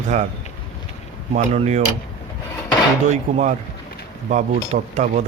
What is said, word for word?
মাননীয় উদয় কুমার বাবুর তত্ত্বাবধানে